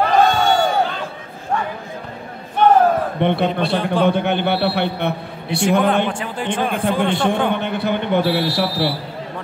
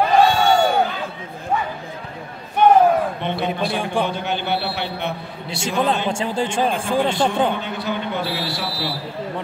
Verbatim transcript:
पछ्याउँदैछ सोह्र सत्र